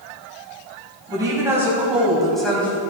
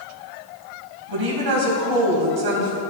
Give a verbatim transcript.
But even as a call that sounds